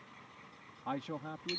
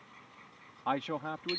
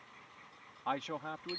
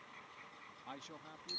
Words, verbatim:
I shall have to